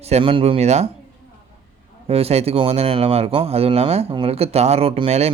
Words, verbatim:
செம்மண் பூமி தான், விவசாயத்துக்கு உகந்த நிலமாக இருக்கும். அதுவும் இல்லாமல் உங்களுக்கு தார் ரோட்டு மேலே